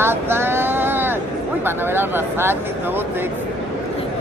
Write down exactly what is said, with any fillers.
Uy, van a ver a Razak, mis nuevos textos.